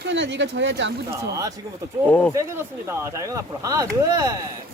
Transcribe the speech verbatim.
현아 네가 져야지 안 부딪혀. 자, 지금부터 조금 세게 졌습니다. 자, 이건 앞으로 하나, 둘.